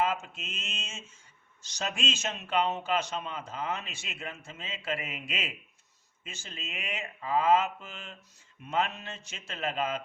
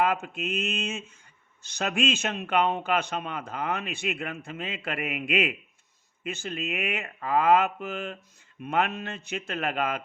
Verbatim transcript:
आपकी सभी शंकाओं का समाधान इसी ग्रंथ में करेंगे। इसलिए आप मन चित लगा